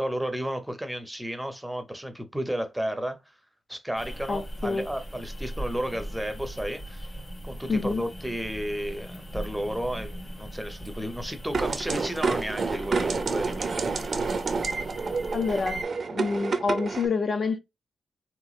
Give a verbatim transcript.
loro arrivano col camioncino, sono le persone più pulite della terra, scaricano, alle, allestiscono il loro gazebo, sai, con tutti mm-hmm. i prodotti per loro e non c'è nessun tipo di... non si toccano, non si avvicinano neanche di quelli alimenti. Allora, mh, oh, mi sembra veramente